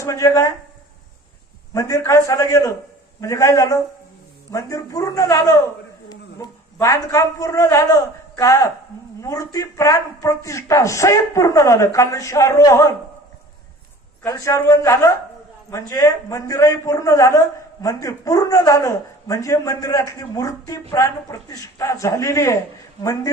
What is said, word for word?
म्हणजे काय? मंदिर कळसाला गेलं म्हणजे काय झालं? मंदिर पूर्ण झालं, बांधकाम पूर्ण झालं का? मूर्ती प्राण प्रतिष्ठा सहित पूर्ण झालं. कलशारोहण कलशारोहण झालं म्हणजे मंदिरही पूर्ण झालं. मंदिर पूर्ण झालं म्हणजे मंदिरातली मूर्ती प्राण प्रतिष्ठा झालेली आहे. मंदिर